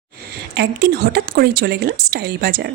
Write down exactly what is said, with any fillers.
একদিন হঠাৎ করেই চলে গেলাম স্টাইল বাজার।